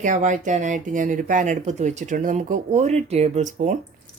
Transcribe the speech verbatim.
വഴറ്റാനായിട്ട് ഞാനൊരു പാൻ അടുപ്പത്ത് വെച്ചിട്ടുണ്ട്. നമുക്ക് ഒരു ടേബിൾ സ്പൂൺ